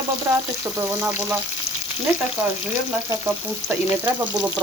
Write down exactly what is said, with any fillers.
треба брати, щоб вона була не така жирна, ця капуста, і не треба було